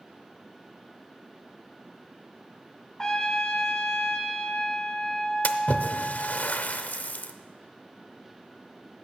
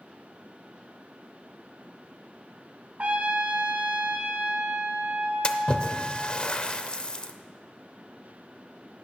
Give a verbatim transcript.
(no speech)